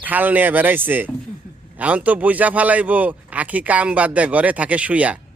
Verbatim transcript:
ঠাল নিয়ে বেড়াইছে এখন তো বুঝা ফালাইবো আখি কাম বাদ দে ঘরে থাকে শুইয়া